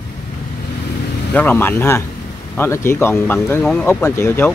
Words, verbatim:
rất là mạnh ha. Đó, nó chỉ còn bằng cái ngón út anh chị cô chú.